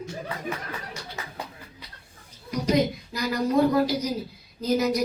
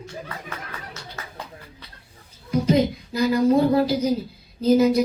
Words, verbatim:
ಪುಪ್ಪಿ, ನಾನು ಮೂರು ಹೊಂಟಿದ್ದೀನಿ, ನೀನು ನನ್ನ